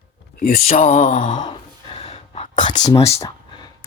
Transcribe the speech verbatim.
よっしゃー。勝ちました。